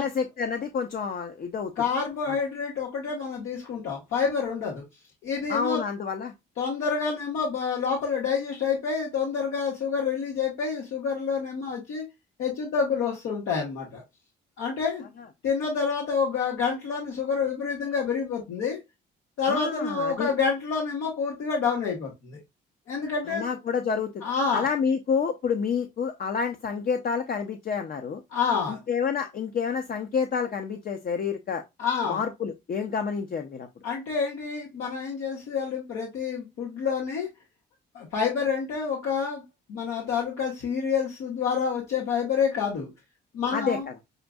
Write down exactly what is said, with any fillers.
శక్తి అన్నది కొంచెం ఇదవుతుంది. కార్బోహైడ్రేట్ ఒకటే మనం తీసుకుంటాం. ఫైబర్ ఉండదు. ఇది అవును. అందువల్ల తొందరగానేమో బ లోపల డైజెస్ట్ అయిపోయి తొందరగా షుగర్ రిలీజ్ అయిపోయి షుగర్‌లోనేమో వచ్చి హెచ్చు తగ్గులు వస్తుంటాయన్నమాట. అంటే ఆహా! తిన్న తర్వాత ఒక గ గంటలోని షుగర్ విపరీతంగా పెరిగిపోతుంది. ఆ! తర్వాతను ఒక అది. గంటలోనేమో పూర్తిగా డౌన్ అయిపోతుంది. ఎందుకంటే అలా కూడా జరుగుతుంది. ఆ! అలా మీకు ఇప్పుడు మీకు అలాంటి సంకేతాలు కనిపించాయన్నారు. ఆ! ఇంకేమైనా ఇంకేమైనా సంకేతాలు కనిపించాయి శారీరక ఆ! మార్పులు ఏం గమనించారు మీరప్పుడు? అంటే ఏంటి మనం ఏం చేసేయాలి ప్రతి ఫుడ్‌లోని ఫైబర్ అంటే ఒక మన తాలూకా సీరియల్స్ ద్వారా వచ్చే ఫైబరే కాదు. మనం అదే కదా!